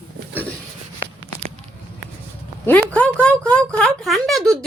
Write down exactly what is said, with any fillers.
খাও খাও খাও খাও ঠান্ডা দুধ